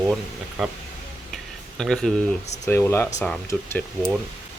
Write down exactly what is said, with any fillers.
โวลต์นะครับนั่นก็คือเซลล์ละ สามจุดเจ็ด โวลต์